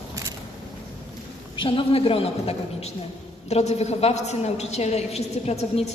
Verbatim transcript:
Szanowne grono pedagogiczne, drodzy wychowawcy, nauczyciele i wszyscy pracownicy